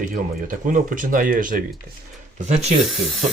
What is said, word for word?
Йо-моє, так воно починає ржавіти. Зачистив.